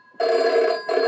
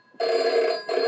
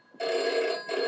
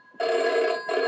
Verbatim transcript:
(no speech)